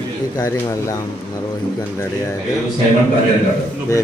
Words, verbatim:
ഈ കാര്യങ്ങളെല്ലാം നിർവഹിക്കാൻ ഇടയായത്